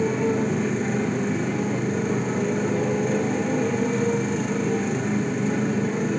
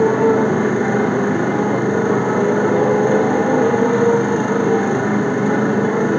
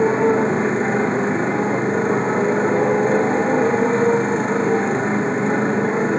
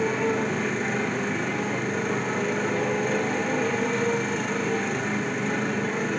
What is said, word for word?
(no speech)